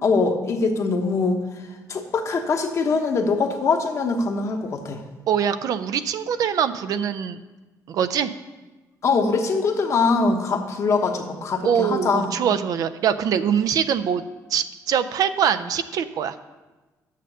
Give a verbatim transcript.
어, 이게 좀 너무 촉박할까 싶기도 했는데 너가 도와주면은 가능할 것 같아. 어, 야, 그럼 우리 친구들만 부르는 거지? 어, 우리 친구들만 가, 불러가지고 가볍게 오, 하자. 좋아, 좋아, 좋아. 야, 근데 음식은 뭐 직접 할 거야? 아니면 시킬 거야?